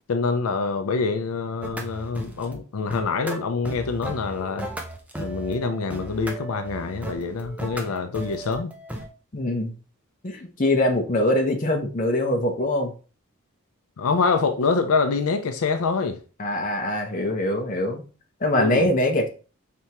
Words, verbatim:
Cho nên là bởi vậy, ơ, ơ, ông hồi nãy đó ông nghe tôi nói là là mình nghỉ năm ngày mà tôi đi có ba ngày á, là vậy đó, có nghĩa là tôi về sớm. Ừm, chia ra một nửa để đi chơi, một nửa để hồi phục, đúng hông? Hông phải hồi phục nữa, thực ra là đi né kẹt xe thôi. À, à, à, hiểu, hiểu, hiểu. Nếu mà né Ừm. né kẹt